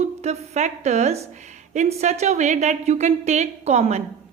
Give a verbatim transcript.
the factors in such a way that you can take common.